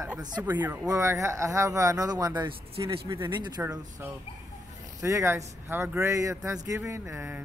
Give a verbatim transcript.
The superhero. Well, I, ha I have another one that is Teenage Mutant Ninja Turtles. So, so yeah, guys, have a great Thanksgiving and.